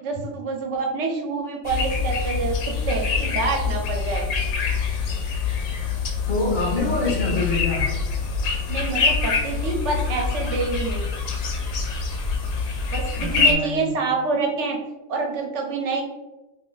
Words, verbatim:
जसं सुबह-सुबह अपने शू भी पॉलिश करते हैं जब कुत्ते की डाँट ना पड़ जाए। तो आप भी पॉलिश करते थे क्या? नहीं मतलब करती थी पर ऐसे डेली नहीं। बस दिखने के लिए साफ हो रखे हैं और अगर कभी नहीं